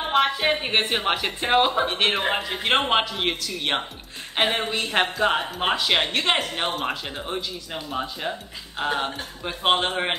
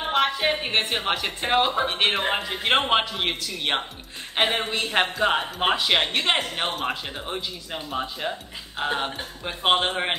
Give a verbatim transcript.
Watch it. You guys should watch it too. You need to watch it. If you don't watch it, you're too young. And then we have got Masha. You guys know Masha. The O Gs know Masha. Um, but follow her.